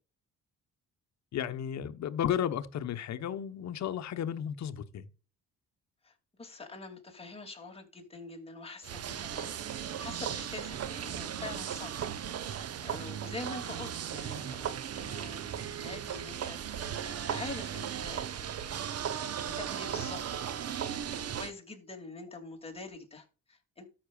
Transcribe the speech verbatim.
يعني ب باجرّب أكتر من حاجة و وإن شاء الله حاجة منهم تضبط يعني. بُص، أنا متفهّمة شعورك جدًا، جدًا، وحاسة بيك يعني، وحاسة بإحساسك ده، يعني فعلًا صعب. و وزي ما أنت قُلت يعني يعني عيب إن أنت تبقى عارف أنت بتعمل إيه بالضبط، يعني كويس جدًا إن أنت متدارك ده. أن